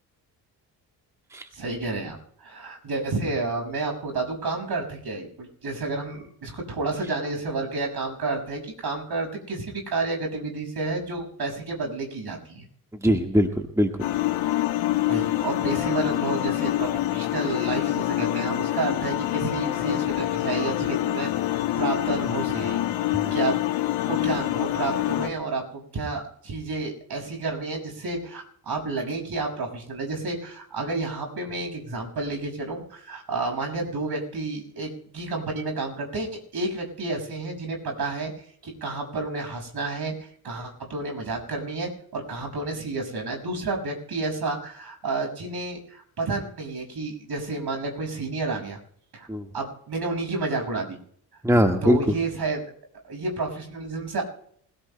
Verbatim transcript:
सही कह रहे हैं आप। जैसे अ, मैं आपको बता दूं काम का अर्थ क्या है। जैसे अगर हम इसको थोड़ा सा जाने, जैसे वर्क या काम का अर्थ है कि काम का अर्थ किसी भी कार्य या गतिविधि से है जो पैसे के बदले की जाती है। जी बिल्कुल बिल्कुल। वही, और पेशेवर अनुभव जैसे प्रोफेशनल लाइफ जिसे कहते हैं हम, उसका अर्थ है कि किसी विशेष व्यवसाय या क्षेत्र में प्राप्त अनुभव से क्या आपको क्या अनुभव प्राप्त हुए और आपको क्या चीजें ऐसी करनी है जिससे आप लगे कि आप प्रोफेशनल है। जैसे अगर यहाँ पे मैं एक एग्जांपल लेके चलूं, अ, मान लिया दो व्यक्ति एक ही कंपनी में काम करते हैं। एक व्यक्ति ऐसे हैं जिन्हें पता है कि कहाँ पर उन्हें हंसना है, कहाँ पे उन्हें मजाक करनी है और कहाँ पे उन्हें सीरियस रहना है। दूसरा व्यक्ति ऐसा अ, जिन्हें पता नहीं है कि जैसे मान लिया कोई सीनियर आ गया, हम्म, अब मैंने उन्हीं की मजाक उड़ा दी, हाँ तो बिल्कुल। ये शायद ये प्रोफेशनलिज्म से